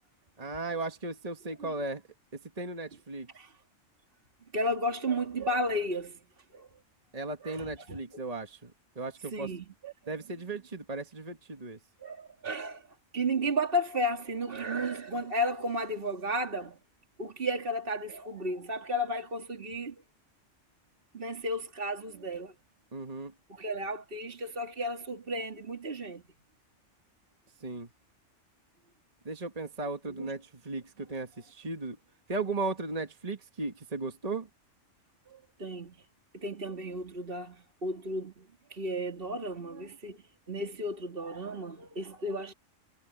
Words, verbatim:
Ah, eu acho que eu, eu sei qual é. Esse tem no Netflix. Que ela gosta muito de baleias. Ela tem no Netflix, eu acho. Eu acho que eu posso. Sim. Deve ser divertido, parece divertido esse. Que ninguém bota fé assim no que no, ela como advogada, o que é que ela está descobrindo? Sabe que ela vai conseguir vencer os casos dela. Uhum. Porque ela é autista, só que ela surpreende muita gente. Sim. Deixa eu pensar outra do Netflix que eu tenho assistido. Tem alguma outra do Netflix que, que você gostou? Tem. Tem também outro da outro que é dorama. Vê se nesse outro dorama, esse, eu acho